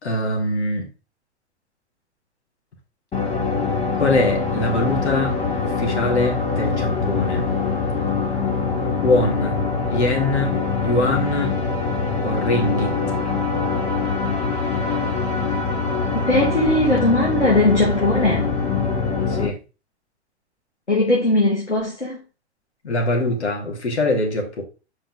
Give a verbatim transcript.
Ehm, qual è la valuta ufficiale del Giappone? Won, yen, yuan o ringgit? Ripetili la domanda del Giappone Sì. e ripetimi le risposte. La valuta ufficiale del Giappone.